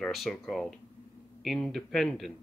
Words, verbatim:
are so-called independent